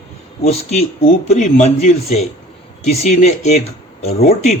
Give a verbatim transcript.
उसकी ऊपरी मंजिल से किसी ने एक रोटी